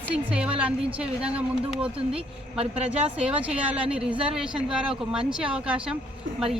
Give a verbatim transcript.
సేవలు అందించే విధంగా ముందుకు పోతుంది. మరి ప్రజా సేవ చేయాలని రిజర్వేషన్ ద్వారా ఒక మంచి అవకాశం. మరి